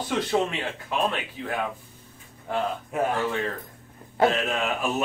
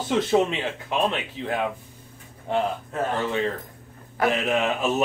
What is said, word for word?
Also showed me a comic you have uh, earlier that uh, a